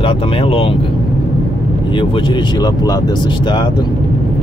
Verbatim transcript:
A estrada também é longa e eu vou dirigir lá pro lado dessa estrada.